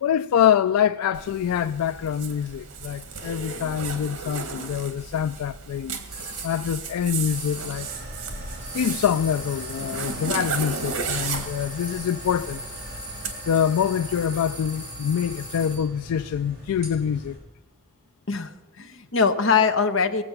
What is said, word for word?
What if uh, life actually had background music? Like every time you did something, there was a soundtrack playing, not just any music, like theme song level, uh, dramatic music. And uh, this is important. The moment you're about to make a terrible decision, cue the music. No, I already